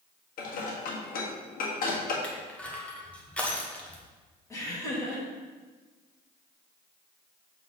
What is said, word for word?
(no speech)